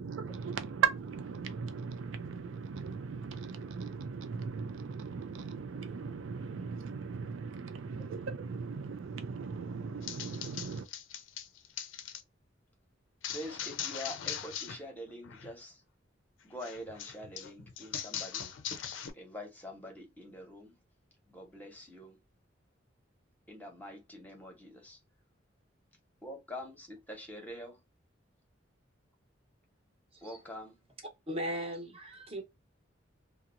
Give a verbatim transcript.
Please, if you are able to share the link, just go ahead and share the link. Pin somebody, invite somebody in the room. God bless you in the mighty name of Jesus. Welcome, Sister Sherelle. Welcome. Man.